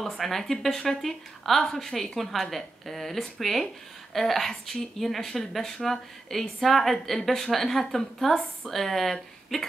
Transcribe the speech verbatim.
خلص عنايتي ببشرتي. اخر شيء يكون هذا السبراي، احس شيء ينعش البشره، يساعد البشره انها تمتص